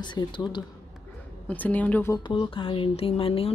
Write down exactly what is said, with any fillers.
Ser tudo. Não sei nem onde eu vou colocar, gente. Não tem mais nem onde